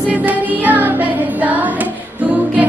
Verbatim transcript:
से दरिया बहता है।